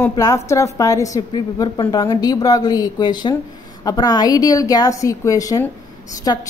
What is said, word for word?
plaster of Paris எப்படி prepare பண்றாங்க, de Broglie equation, அப்புறம் ideal gas equation, structure